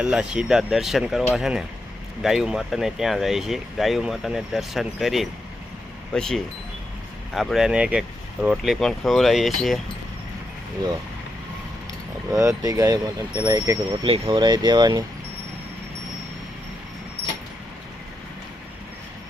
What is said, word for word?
પહેલાં સીધા દર્શન કરવા છે ને ગાયું માતાને ત્યાં જાય છે. ગાયું માતાને દર્શન કરી પછી આપણે એને એક એક રોટલી પણ ખવડાવીએ છીએ. જો બધી ગાયો માતાને પહેલાં એક એક રોટલી ખવડાવી દેવાની.